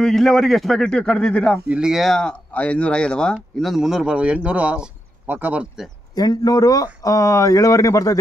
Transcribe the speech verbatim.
ಇಲ್ಲಿವರೆಗೆ ಎಷ್ಟು ಪ್ಯಾಕೆಟ್ ಕಡ್ದಿದ್ದೀರಾ? ಇಲ್ಲಿಗೆ ಐನೂರ ಐದವ ಇನ್ನೊಂದು ಮುನ್ನೂರು ಬರ್ ಎಂಟುನೂರು ಪಕ್ಕ ಬರುತ್ತೆ. ಎಂಟುನೂರು ಇಳುವರಿನೇ ಬರ್ತದೆ.